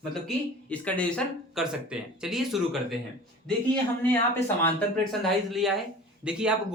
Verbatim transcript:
मतलब कि इसका डेरिवेशन कर सकते हैं। चलिए शुरू करते हैं। देखिए हमने यहाँ पे समांतर प्लेट संधारित्र लिया है। देखिए आप